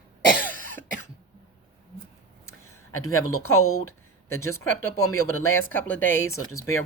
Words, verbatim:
I do have a little cold that just crept up on me over the last couple of days, so just bear